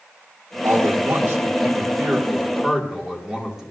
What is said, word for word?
All but once the anti-miracle cardinal at one of the